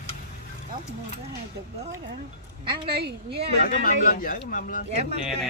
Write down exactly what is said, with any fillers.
Ốc mua có hai chục gói nữa. Ăn đi, yeah, dỡ cái mâm lên, dỡ cái mâm lên. Dạ, mâm nè, nè.